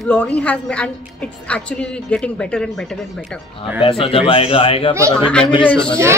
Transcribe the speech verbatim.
Vlogging has and it's actually getting better and better and better. पैसा जब आएगा आएगा पर अभी memories